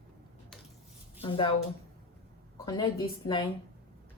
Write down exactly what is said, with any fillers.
and I will connect this line